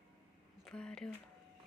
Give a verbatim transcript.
baru